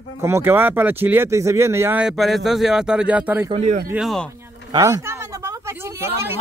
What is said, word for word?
Como que va para la Chilieta y se viene, ya para entonces ya va a estar, ya va a estar escondida. Viejo. ¿Ah?